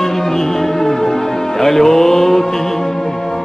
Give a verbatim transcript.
далекий